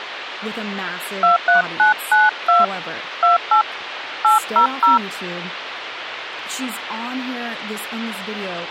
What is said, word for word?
with a massive audience. However, stay off of YouTube. She's on here this in this video